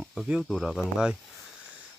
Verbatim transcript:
view tụ ra kan ngai